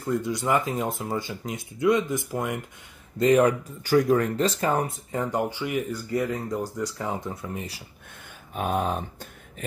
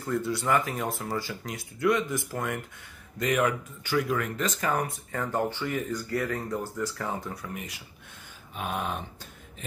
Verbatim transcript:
there's nothing else a merchant needs to do at this point. They are triggering discounts, and Altria is getting those discount information. Um,